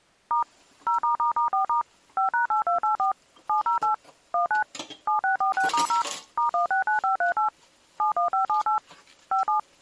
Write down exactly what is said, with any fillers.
(no speech)